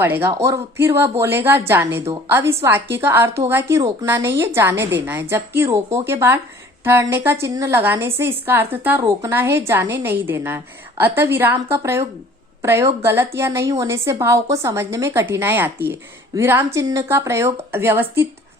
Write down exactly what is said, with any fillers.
पड़ेगा और फिर वह बोलेगा जाने दो। अब इस वाक्य का अर्थ होगा कि रोकना नहीं है, जाने देना है, जबकि रोको के बाद ठहरने का चिन्ह लगाने से इसका अर्थ था रोकना है, जाने नहीं देना है। अतः विराम का प्रयोग प्रयोग गलत या नहीं होने से भाव को समझने में कठिनाई आती है। विराम चिन्ह का प्रयोग व्यवस्थित